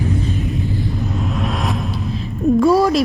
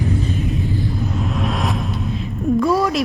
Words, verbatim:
Good